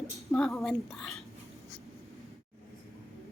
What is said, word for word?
makakabanta.